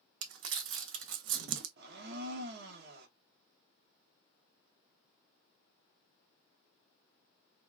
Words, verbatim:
(no speech)